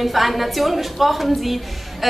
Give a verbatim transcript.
In den Vereinten Nationen gesprochen. Sie